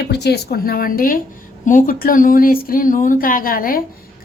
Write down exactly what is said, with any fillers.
ఇప్పుడు చేసుకుంటున్నామండి. మూకుట్లో నూనె వేసుకుని నూనె కాగాలి.